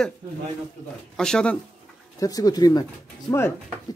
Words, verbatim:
Aşağıdan tepsi götüreyim ben. İsmail.